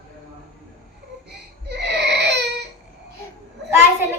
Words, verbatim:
guys